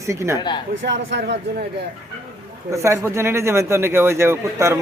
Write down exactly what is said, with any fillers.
কিনা পয়সা আরো চার পাঁচ জন এটা তো চার পাঁচ জন এটা যেমন তো অনেকে ওই যে কুত্তার